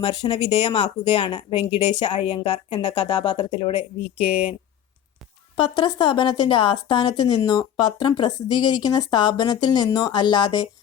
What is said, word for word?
വിമർശന വിധേയമാക്കുകയാണ് വെങ്കിടേശ അയ്യങ്കാർ എന്ന കഥാപാത്രത്തിലൂടെ V K N. പത്രസ്ഥാപനത്തിന്റെ ആസ്ഥാനത്ത് നിന്നോ പത്രം പ്രസിദ്ധീകരിക്കുന്ന സ്ഥാപനത്തിൽ നിന്നോ അല്ലാതെ